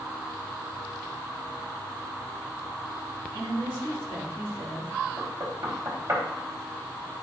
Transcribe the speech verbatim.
And in this respect, he says,